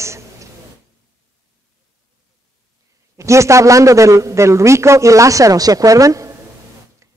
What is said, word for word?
Aquí está hablando del, del rico y Lázaro, ¿se acuerdan?